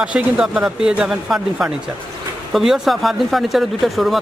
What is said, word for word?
পাশেই কিন্তু আপনারা পেয়ে যাবেন ফারদিন ফার্নিচার। তো ভিউয়ার্স, ফারদিন ফার্নিচারের দুইটা শোরুম